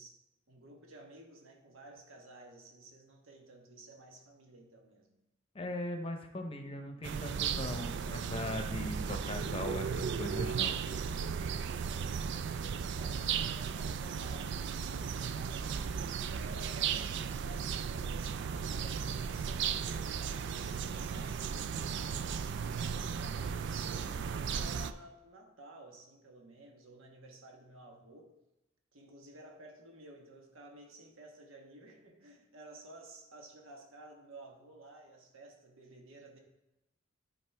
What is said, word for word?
um grupo de amigos, né, com vários casais, assim, vocês não têm tanto, isso é mais família então mesmo. É mais família, não tem tanto não. Essa de só casal, essas coisas não. No Natal, assim, pelo menos, ou no aniversário do meu avô, que inclusive era perto do meu, então eu ficava meio que sem festa de aniversário, era só as, as churrascadas do meu avô lá e as festas, bebedeira dele.